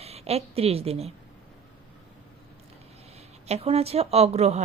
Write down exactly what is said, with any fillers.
একত্রিশ দিনে। এখন আছে অগ্রহায়ণ।